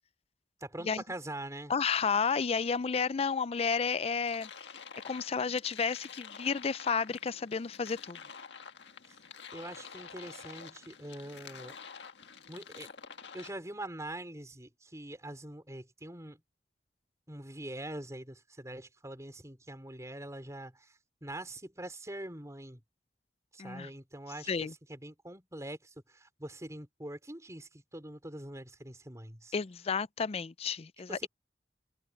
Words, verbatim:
Tá E pronto aí, pra casar, né? aham, e aí a mulher não, a mulher é, é, é como se ela já tivesse que vir de fábrica sabendo fazer tudo. Eu acho que é interessante. eh, mui- eh, eu já vi uma análise que, as, mu- eh, que tem um, um viés aí da sociedade que fala bem assim, que a mulher ela já nasce para ser mãe, Hum, sabe? Então eu acho que sei. assim que é bem complexo você impor. Quem diz que todo, todas as mulheres querem ser mães? Exatamente. Tipo Exa- assim,